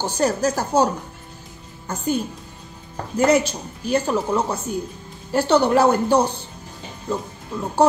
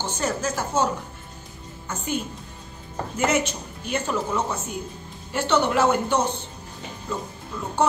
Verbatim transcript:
coser de esta forma, así, derecho, y esto lo coloco así, esto doblado en dos, lo, lo corto.